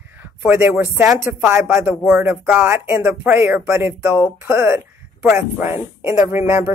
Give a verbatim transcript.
For they were sanctified by the word of God in the prayer. But if thou put, brethren, in the remembrance